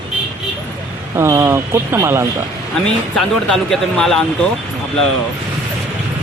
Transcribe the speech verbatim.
कुठनं माल आणता? आम्ही चांदवड तालुक्यातून माल आणतो. आपलं